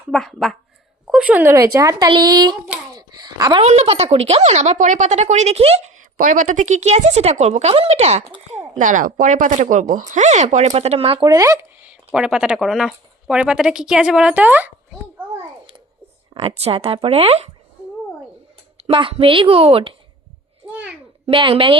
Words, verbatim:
বাহ বাহ, খুব সুন্দর হয়েছে, হাততালি। আবার অন্য পাতা করি কেমন? আবার পরের পাতাটা করি দেখি, পরের পাতাতে কি কি আছে সেটা করব কেমন বেটা? দাঁড়াও, পরের পাতাটা করব। হ্যাঁ, পরের পাতাটা মা করে দেখ, পরের পাতাটা করো না। পরের পাতাটা কি কি আছে বলো তো? আচ্ছা, তারপরে বাহ, ভেরি গুড। ব্যাং ব্যাং